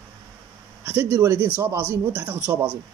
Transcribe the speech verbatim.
هتدي الوالدين ثواب عظيم وانت هتاخد ثواب عظيم.